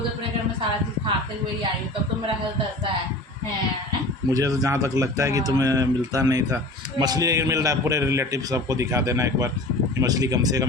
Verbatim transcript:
जब अपने घर में सारा चीज़ खाते हुए ही आई हूँ, तब तो मेरा हेल्थ ऐसा है, है? मुझे तो जहाँ तक लगता है कि तुम्हें मिलता नहीं था। मछली मिल रहा है, पूरे रिलेटिव सबको दिखा देना एक बार, मछली कम से कम